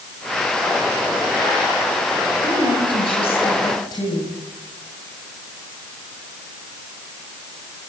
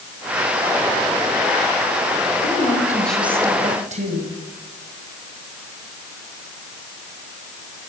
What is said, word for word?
How long did she stay up to?